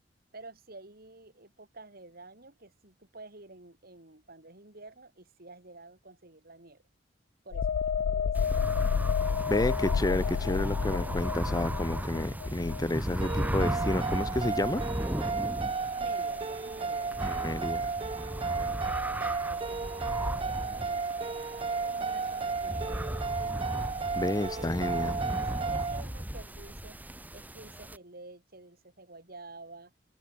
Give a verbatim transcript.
Pero sí hay épocas de daño que sí tú puedes ir en, en cuando es invierno y sí has llegado a conseguir la nieve. Por eso es que es muy visitado. Ve, qué chévere, qué chévere lo que me cuentas, ah, como que me, me interesa ese tipo de destino. ¿Cómo es que se llama? Mérida, se llama Mérida. Mérida. Exactamente. Es una zona turística. Ve, está genial. Ese, ese tipo de dulces es dulces de leche, dulces de guayaba,